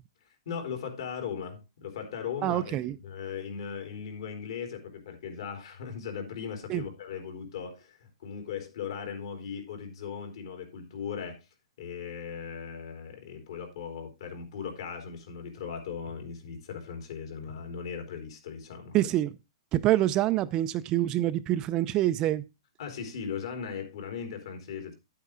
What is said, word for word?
No, l'ho fatta a Roma, l'ho fatta a Ah, Roma ok. eh, in, in lingua inglese proprio perché già, già da prima sapevo Sì. che avrei voluto comunque esplorare nuovi orizzonti, nuove culture e, e poi dopo per un puro caso mi sono ritrovato in Svizzera francese, ma non era previsto, diciamo. Sì, sì, che poi a Losanna penso che usino di più il francese. Ah sì, sì, Losanna è puramente francese,